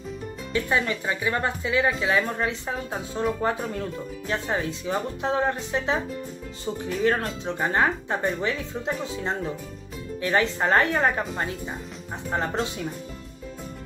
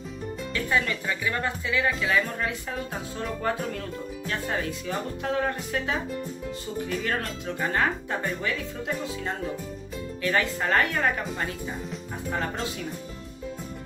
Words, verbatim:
Esta es nuestra crema pastelera que la hemos realizado en tan solo cuatro minutos. Ya sabéis, si os ha gustado la receta, suscribiros a nuestro canal Tupperware Disfruta Cocinando. Le dais a like y a la campanita. Hasta la próxima.